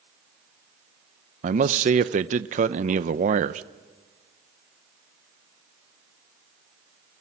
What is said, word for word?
I must see if they did cut any of the wires.